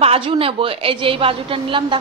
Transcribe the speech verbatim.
বাজু নেব, এই যে এই বাজুটা নিলাম।